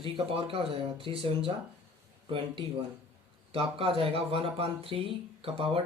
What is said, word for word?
three का power क्या हो जाएगा, थ्री सेवन जा ट्वेंटी वन, तो आपका आ जाएगा वन अपान थ्री का पावर